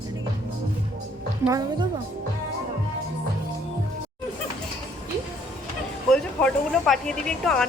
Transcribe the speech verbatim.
ভালো দেবো বলছে ফটোগুলো পাঠিয়ে দিবি একটু